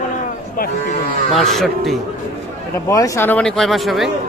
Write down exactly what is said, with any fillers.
বাষট্টি। এটা বয়স আনুমানিক কয় মাস হবে?